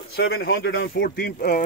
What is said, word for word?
seven hundred fourteen uh,